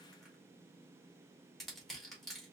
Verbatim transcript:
(no speech)